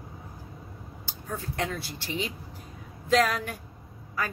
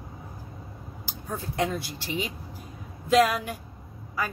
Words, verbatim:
Perfect Energy tea, then I'm